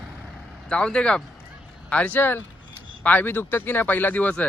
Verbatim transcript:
जाऊन दे का हर्षल, पाय बी दुखतात की नाही, पहिला दिवस आहे.